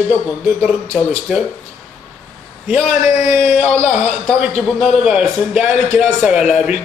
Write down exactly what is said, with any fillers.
dokundurun çalıştı. Yani Allah tabii ki bunları versin. Değerli kiraz severler.